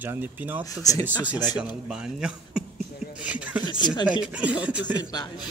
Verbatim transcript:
Gianni e Pinotto che adesso si recano al bagno. Gianni e Pinotto si bagno.